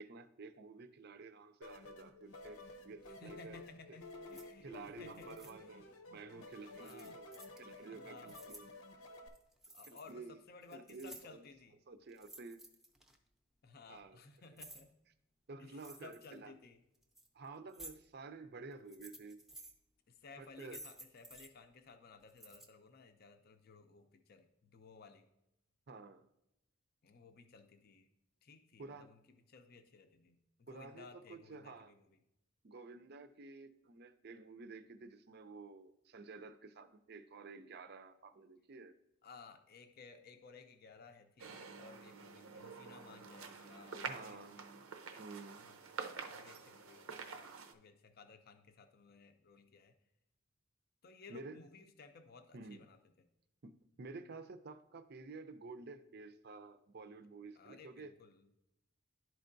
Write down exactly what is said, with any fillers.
देखना एक मूवी खिलाड़ी राउंड से आगे जाते हैं खिलाड़ी नंबर वन मैं हूँ खिलाड़ी खिलाड़ियों का और सबसे बड़ी बात कि सब चलती थी सोचिए ऐसे हाँ तो मतलब सब चलती थी हाँ मतलब सारी बढ़िया मूवी थी सैफ अली के साथ सैफ अली खान के साथ बनाते थे ज्यादातर वो ना ज्यादातर जो वो पिक्चर डुओ वाली हाँ वो भी चलती थी ठीक थी मतलब उनकी पिक्चर भी अच्छी रहती थी गोविंदा तो थे कुछ हाँ गोविंदा की हमने एक मूवी देखी थी जिसमें वो संजय दत्त के साथ एक और एक ग्यारह आपने देखी है आ, एक एक और एक ग्यारह है थी और ये मूवी सीना मान जैसे कादर खान के साथ उन्होंने रोल किया है तो ये लोग मूवी उस टाइम पे बहुत अच्छी बनाते थे मेरे ख्याल से तब का पीरियड गोल्डन एज था बॉलीवुड मूवीज के क्योंकि